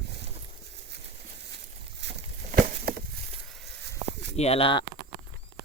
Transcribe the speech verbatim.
याला